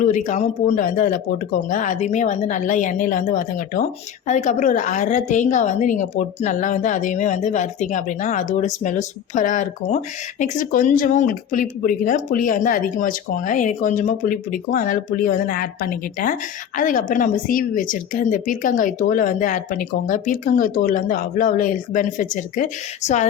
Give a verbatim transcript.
உரிக்காமல் பூண்டை வந்து அதில் போட்டுக்கோங்க. அதையுமே வந்து நல்லா எண்ணெயில் வந்து வதங்கட்டும். அதுக்கப்புறம் ஒரு அரை தேங்காய் வந்து நீங்கள் போட்டு நல்லா வந்து அதையுமே வந்து வறுத்திங்க அப்படின்னா அதோட ஸ்மெல்லும் சூப்பராக இருக்கும். நெக்ஸ்ட்டு கொஞ்சமாக உங்களுக்கு புளிப்பு பிடிக்கல, புளியை வந்து அதிகமாக வச்சுக்கோங்க. எனக்கு கொஞ்சமாக புளி பிடிக்கும், அதனால் புளியை வந்து நான் ஆட் பண்ணிக்கிட்டேன். அதுக்கப்புறம் நம்ம சீவி வச்சுருக்க இந்த பீர்க்கங்காய் தோலை வந்து ஆட் பண்ணிக்கோங்க. பீர்க்கங்காய் தோலில் வந்து அவ்வளோ அவ்வளோ ஹெல்த் பெனிஃபிட்ஸ் இருக்குது. ஸோ